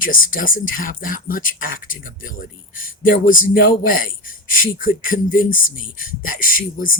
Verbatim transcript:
just doesn't have that much acting ability. There was no way she could convince me that she was